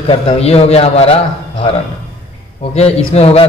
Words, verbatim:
करता हूँ। ये हो गया हमारा हरण। ओके, इसमें होगा